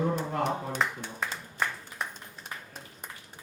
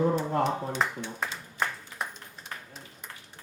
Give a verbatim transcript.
ఆహ్వానిస్తున్నాం.